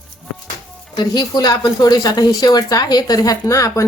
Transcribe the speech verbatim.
तर ही फुलं आपण थोडीशी, आता हे शेवटचं आहे तर ह्यात ना आपण